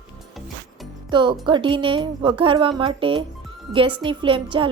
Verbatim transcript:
તો કઢીને વઘારવા માટે ગેસની ફ્લેમ ચાલુ